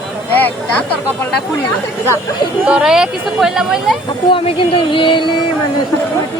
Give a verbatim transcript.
তোর কপালটা খুলি তোরে কিছু কইলাম হইলে আপু আমি কিন্তু রিয়েলি মানে